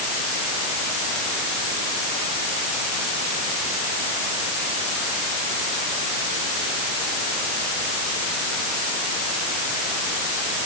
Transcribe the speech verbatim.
(no speech)